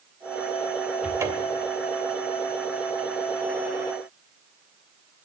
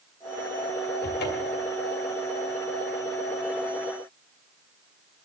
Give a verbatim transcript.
(no speech)